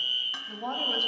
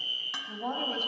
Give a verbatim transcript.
The water was